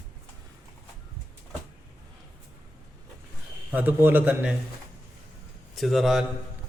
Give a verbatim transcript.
അതുപോലെ തന്നെ ചിതറാൽ